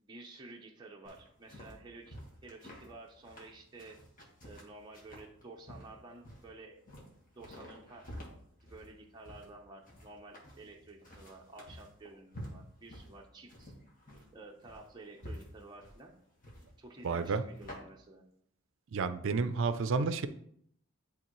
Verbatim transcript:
bir sürü gitarı var. Mesela Hello, Hello Kitty var, sonra işte e, normal böyle doksanlardan böyle doksanların böyle gitarlardan var. Normal elektro gitarı var, ahşap görünümü var, bir sürü var, çift e, taraflı elektro gitarı var filan. Çok ilginç bir durum mesela. Ya benim hafızamda şey